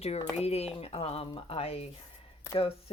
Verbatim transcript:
do a reading. Um, I go